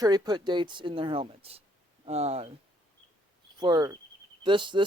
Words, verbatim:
put dates in their helmets. Uh, for this this